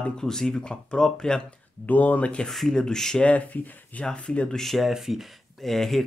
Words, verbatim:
inclusive com a própria dona, que é filha do chefe. Já a filha do chefe é,